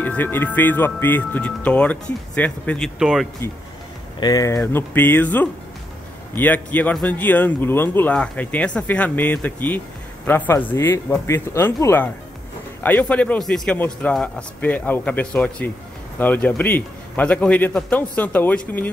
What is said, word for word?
Ele fez o aperto de torque, certo? Aperto de torque é, no peso. E aqui agora fazendo de ângulo, angular. Aí tem essa ferramenta aqui para fazer o aperto angular. Aí eu falei para vocês que ia mostrar as pe... ah, o cabeçote na hora de abrir, mas a correria tá tão santa hoje que o menino